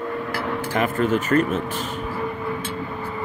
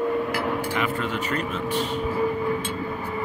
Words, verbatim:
after the treatment.